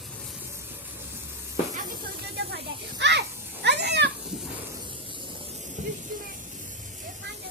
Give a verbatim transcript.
Abi çocuğa fayda. Ay! Hadi ya!